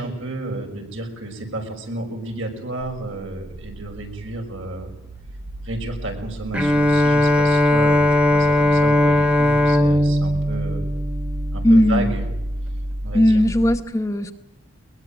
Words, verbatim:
un peu, heu, de dire que c'est pas forcément obligatoire, heu et de réduire, heu, réduire ta consommation aussi. Je sais pas si toi, tu vois ça comme ça ou pas du tout? C'est c'est un peu, un peu Mmh. vague, on va dire. Mmh, je vois ce que ce